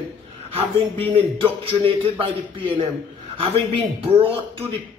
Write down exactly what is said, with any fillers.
having been indoctrinated by the P N M, having been brought to the